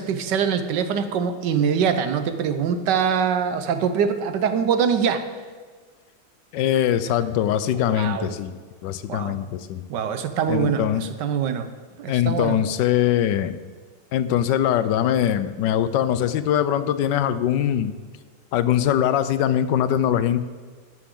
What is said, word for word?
artificial en el teléfono es como inmediata, no te pregunta, o sea, tú apretas un botón y ya. Exacto, básicamente wow. sí, básicamente wow. sí. Wow, eso está muy entonces, bueno, eso está muy bueno. Eso entonces, bueno. entonces la verdad me, me ha gustado. No sé si tú de pronto tienes algún, algún celular así también con una tecnología